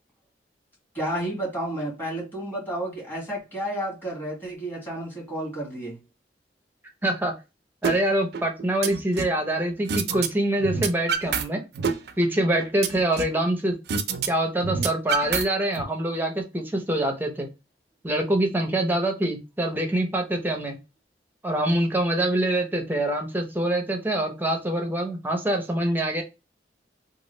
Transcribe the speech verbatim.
क्या ही बताऊं मैं, पहले तुम बताओ कि ऐसा क्या याद कर रहे थे कि अचानक से कॉल कर दिए। अरे यार, वो पटना वाली चीजें याद आ रही थी कि कोचिंग में जैसे बैठ के हमें पीछे बैठते थे और एकदम से क्या होता था, सर पढ़ाने जा रहे हैं, हम लोग जाके पीछे सो जाते थे। लड़कों की संख्या ज्यादा थी, सर देख नहीं पाते थे हमें, और हम उनका मजा भी ले लेते थे, आराम से सो लेते थे और क्लास ओवर के बाद हाँ सर समझ में आ गए।